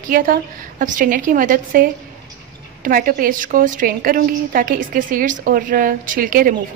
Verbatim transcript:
किया था। अब स्ट्रेनर की मदद से टमाटो पेस्ट को स्ट्रेन करूँगी ताकि इसके सीड्स और छिलके रिमूव